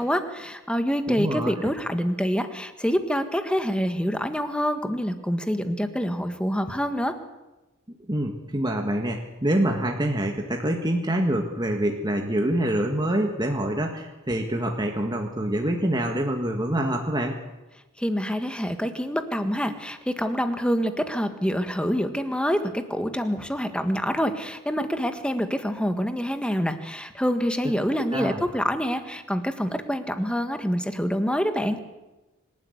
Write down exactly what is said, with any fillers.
á, ờ, duy trì Đúng cái việc rồi. đối thoại định kỳ á, sẽ giúp cho các thế hệ hiểu rõ nhau hơn, cũng như là cùng xây dựng cho cái lễ hội phù hợp hơn nữa. Ừm, nhưng mà bạn nè, nếu mà hai thế hệ người ta có ý kiến trái ngược về việc là giữ hay là đổi mới lễ hội đó, thì trường hợp này cộng đồng thường giải quyết thế nào để mọi người vẫn hòa hợp hả bạn? Khi mà hai thế hệ có ý kiến bất đồng ha, thì cộng đồng thường là kết hợp giữa thử giữa cái mới và cái cũ trong một số hoạt động nhỏ thôi, để mình có thể xem được cái phản hồi của nó như thế nào nè. Thường thì sẽ Tích giữ cực là nghi lễ ha. cốt lõi nè, còn cái phần ít quan trọng hơn á, thì mình sẽ thử đổi mới đó bạn.